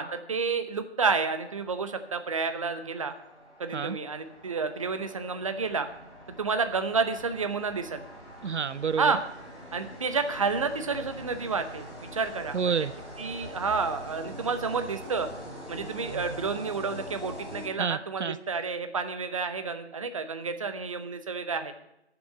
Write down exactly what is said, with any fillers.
आता ते लुप्त आहे आणि तुम्ही बघू शकता प्रयागला गेला कधी हां. तुम्ही आणि त्रि त्रिवेणी संगमला गेला, तर तुम्हाला गंगा दिसेल, यमुना दिसेल. हां, हां. बरोबर. आणि त्याच्या खालनं ती सरस्वती नदी वाहते. विचार करा म्हणजे होय. किती हां. आणि तुम्हाला समोर दिसतं. म्हणजे तुम्ही अ, ड्रोननी उडवलं किंवा बोटीतनं गेला ना, हां, तुम्हाला हां. दिसतं, अरे हे पाणी वेगळं आहे गंग नाही का गंगेचं आणि हे यमुनेचं वेगळं आहे.